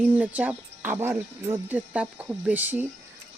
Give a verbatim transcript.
নিম্নচাপ, আবার রৌদ্রের তাপ খুব বেশি,